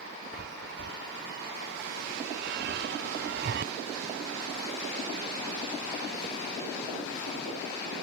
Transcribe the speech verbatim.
(no speech)